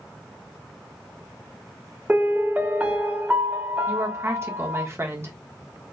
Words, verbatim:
You are practical, my friend.